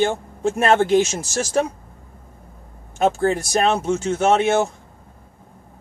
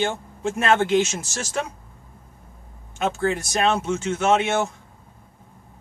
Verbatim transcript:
with navigation system, upgraded sound, Bluetooth audio.